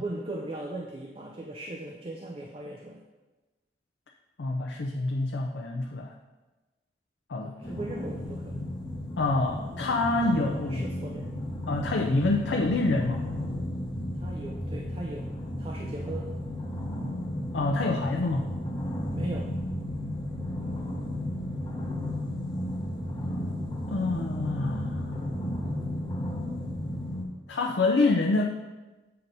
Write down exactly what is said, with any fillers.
问各种各样的问题，把这个事情的真相给还原出来。哦，把事情真相还原出来。好的。是会认为都可以。啊，他有是错的。啊，他有一个，他有恋人吗？他有，对，他有，他是结婚了。啊，他有孩子吗？没有。嗯。他和恋人的